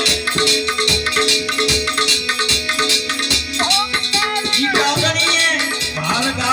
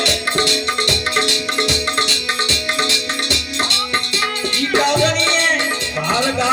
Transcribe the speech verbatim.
(no speech)